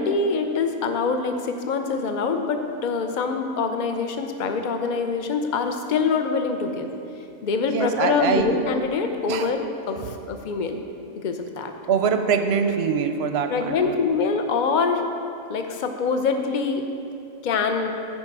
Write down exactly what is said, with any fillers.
it is allowed, like six months is allowed, but uh, some organizations, private organizations, are still not willing to give. They will Yes, I, prefer a male I candidate over a, f- a female because of that. over a pregnant female for that Pregnant matter. female, or like supposedly can